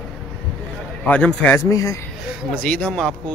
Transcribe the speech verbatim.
आज हम फैज़ में हैं। मज़ीद हम आपको